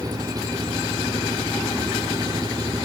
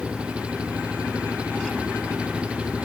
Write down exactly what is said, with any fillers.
(no speech)